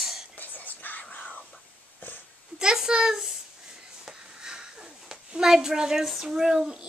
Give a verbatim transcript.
This is my room. This is my brother's room.